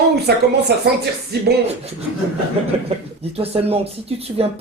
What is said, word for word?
où ça commence à sentir si bon. Dis-toi seulement que si tu te souviens